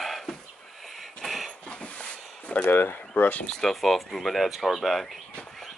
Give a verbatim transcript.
I gotta brush some stuff off, move my dad's car back.